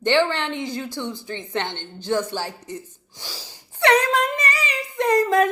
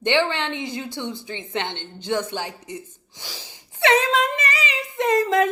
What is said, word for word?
They're around these YouTube streets sounding just like this. Say my name, say my